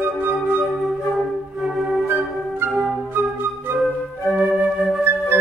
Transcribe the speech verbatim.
(no speech)